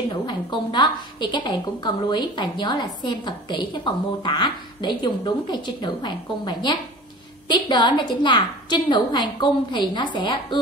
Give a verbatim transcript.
nữ hoàng cung đó, thì các bạn cũng cần lưu ý và nhớ là xem thật kỹ cái phần mô tả để dùng đúng cây trinh nữ hoàng cung bạn nhé. Tiếp đến đó chính là trinh nữ hoàng cung thì nó sẽ ưa